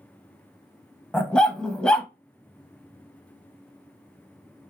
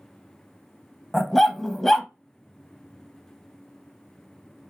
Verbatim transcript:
(no speech)